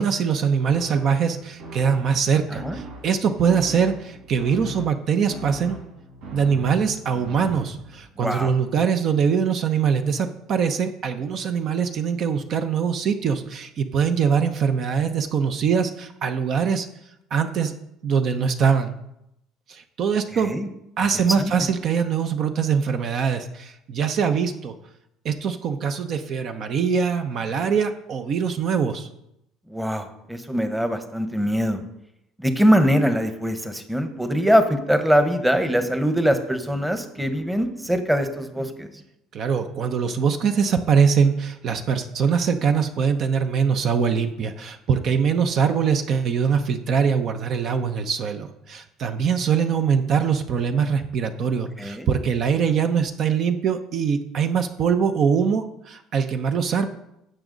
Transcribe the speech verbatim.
y los animales salvajes quedan más cerca. Ajá. Esto puede hacer que virus o bacterias pasen de animales a humanos. Cuando wow. los lugares donde viven los animales desaparecen, algunos animales tienen que buscar nuevos sitios y pueden llevar enfermedades desconocidas a lugares antes donde no estaban. Todo esto okay. hace más fácil que haya nuevos brotes de enfermedades. Ya se ha visto estos con casos de fiebre amarilla, malaria o virus nuevos. Wow, eso me da bastante miedo. ¿De qué manera la deforestación podría afectar la vida y la salud de las personas que viven cerca de estos bosques? Claro, cuando los bosques desaparecen, las personas cercanas pueden tener menos agua limpia, porque hay menos árboles que ayudan a filtrar y a guardar el agua en el suelo. También suelen aumentar los problemas respiratorios, Ok, porque el aire ya no está limpio y hay más polvo o humo al quemar los árboles.